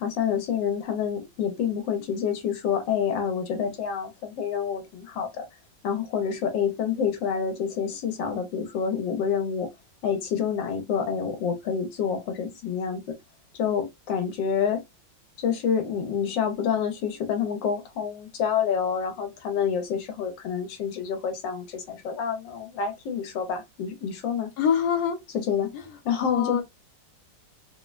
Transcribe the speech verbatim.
好像有些人他们也并不会直接去说，哎啊，我觉得这样分配任务挺好的，然后或者说，哎，分配出来的这些细小的，比如说五个任务，哎，其中哪一个，哎，我我可以做或者怎么样子，就感觉就是你你需要不断的去去跟他们沟通交流，然后他们有些时候可能甚至就会像我之前说的啊，那我来听你说吧，你你说呢，就这样，然后就。